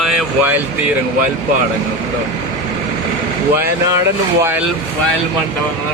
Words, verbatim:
വയൽ തീരങ്ങൾ, വയൽപ്പാടങ്ങൾ, വയനാടൻ വയൽ വയൽ മണ്ഡപങ്ങൾ.